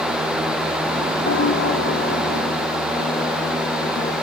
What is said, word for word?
(no speech)